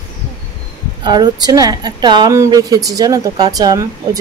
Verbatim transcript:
আর হচ্ছে না একটা আম রেখেছি জানো তো, কাঁচা আম, ওই